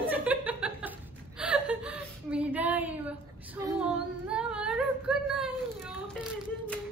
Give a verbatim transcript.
ไม่ได้วะชนนะมารุกก็นายโย